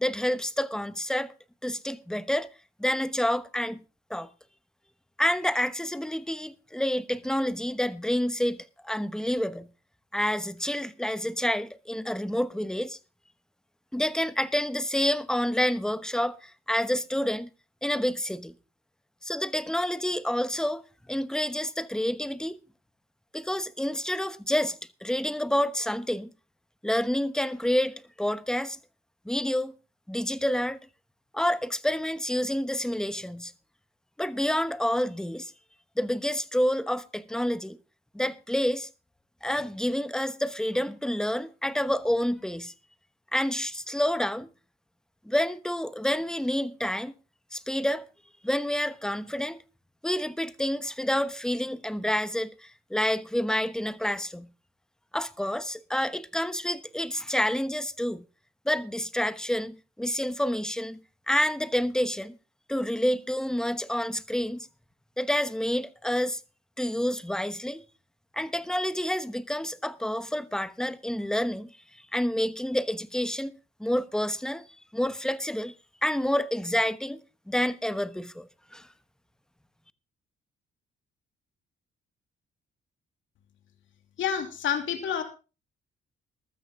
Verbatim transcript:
that helps the concept to stick better than a chalk and talk. And the accessibility like, technology that brings it unbelievable. As a child, as a child in a remote village, they can attend the same online workshop as a student in a big city. So the technology also encourages the creativity because instead of just reading about something, learning can create podcast, video, digital art, or experiments using the simulations. But beyond all these, the biggest role of technology that plays uh, giving us the freedom to learn at our own pace and sh- slow down when to when we need time, speed up when we are confident, we repeat things without feeling embarrassed like we might in a classroom. Of course, uh, it comes with its challenges too, but distraction, misinformation, and the temptation to rely too much on screens that has made us to use wisely. And technology has become a powerful partner in learning and making the education more personal, more flexible, and more exciting than ever before. Yeah, some people are